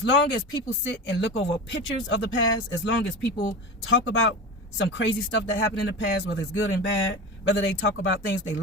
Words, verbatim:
As long as people sit and look over pictures of the past, as long as people talk about some crazy stuff that happened in the past, whether it's good and bad, whether they talk about things they